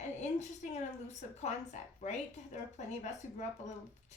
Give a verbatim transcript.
an interesting and elusive concept, right? There are plenty of us who grew up a little